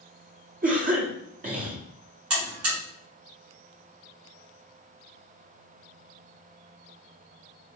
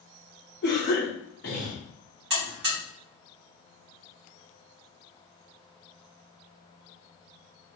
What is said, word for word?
(no speech)